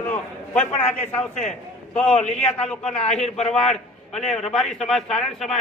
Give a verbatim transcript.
કોઈ પણ આદેશ આવશે તો લીલિયા તાલુકાના આહિર ભરવાડ અને રબારી સમાજ, સારણ સમાજ